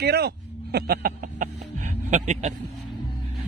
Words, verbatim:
kilo. Ayan.